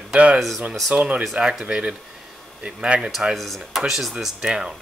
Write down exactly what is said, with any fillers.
What it does is when the soul node is activated, it magnetizes and it pushes this down.